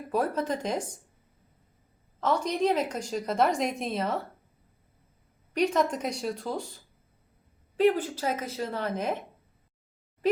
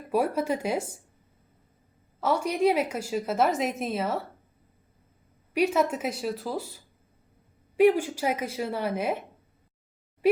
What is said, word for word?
boy patates, altı yedi yemek kaşığı kadar zeytinyağı, bir tatlı kaşığı tuz, bir buçuk çay kaşığı nane,